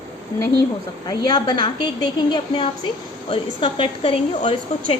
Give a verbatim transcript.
नहीं हो सकता। ये आप बना के देखेंगे अपने आप से और इसका कट करेंगे और इसको चेक